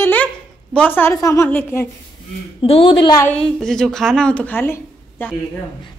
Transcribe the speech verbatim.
ले बहुत सारे सामान लेके आए। दूध लाई, तुझे जो खाना हो तो खा ले जा।